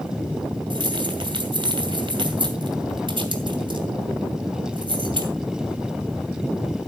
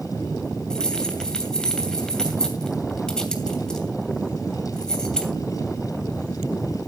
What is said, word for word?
(no speech)